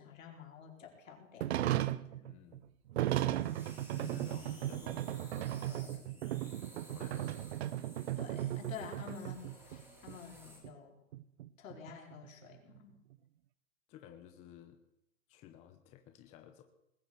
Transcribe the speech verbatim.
好像猫比较漂亮。嗯。对，对啊，他们他们有特别爱喝水吗？就感觉就是去，然后舔个几下就走。